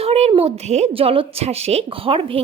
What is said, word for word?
ঝড়ের মধ্যে জলোচ্ছ্বাসে ঘর ভেঙে